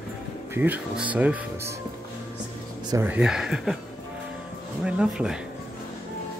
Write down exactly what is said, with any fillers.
Beautiful sofas. Sorry, yeah. Very lovely.